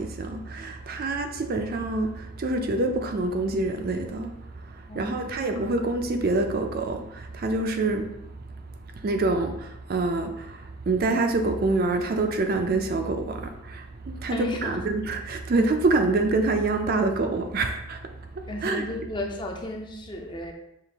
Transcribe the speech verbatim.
性，它基本上就是绝对不可能攻击人类的，然后它也不会攻击别的狗狗，它就是那种呃，你带它去狗公园，它都只敢跟小狗玩，它就不敢跟，对，它不敢跟跟它一样大的狗玩。感觉就是个小天使。